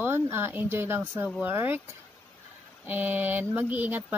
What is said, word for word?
Uh, enjoy lang sa work. And mag-iingat pa